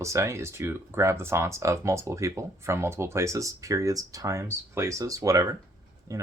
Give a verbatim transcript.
say is to grab the thoughts of multiple people from multiple places, periods, times, places, whatever.